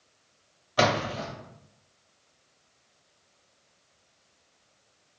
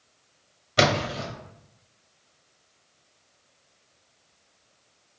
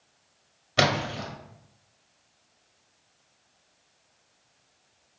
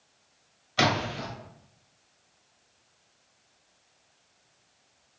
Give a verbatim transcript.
(no speech)